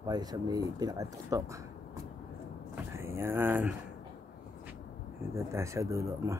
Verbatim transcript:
Okay, sa may pinakatuktok. Ayan. Dito tayo sa dulo mo.